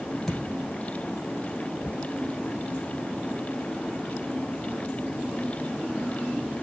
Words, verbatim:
(no speech)